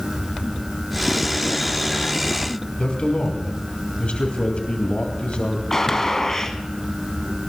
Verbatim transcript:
Left alone, Mister Fledgeby locked his arm.